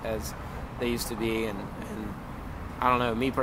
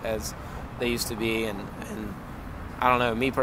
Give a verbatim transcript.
as they used to be, and, and I don't know, me personally,